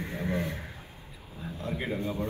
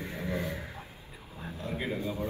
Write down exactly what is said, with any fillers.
अर्कै ढङ्गबाट